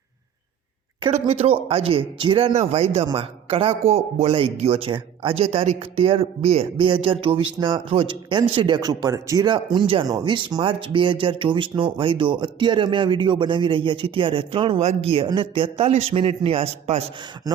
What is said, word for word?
ખેડૂત મિત્રો, આજે જીરાના વાયદામાં કડાકો બોલાઈ ગયો છે। આજે તારીખ તેર બે બે હજાર ચોવીસના રોજ એનસીડેક્સ ઉપર જીરા ઊંઝાનો વીસ માર્ચ બે હજાર ચોવીસનો વાયદો અત્યારે અમે આ વિડીયો બનાવી રહ્યા છીએ ત્યારે ત્રણ વાગ્યે અને તેતાલીસ મિનિટની આસપાસ